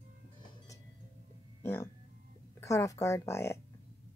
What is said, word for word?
you know, caught off guard by it.